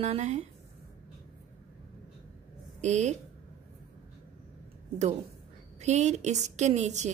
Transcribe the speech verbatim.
बनाना है, एक दो, फिर इसके नीचे